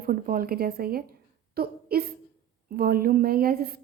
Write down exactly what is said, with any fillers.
Football के जैसा ही है। तो इस वॉल्यूम में या इस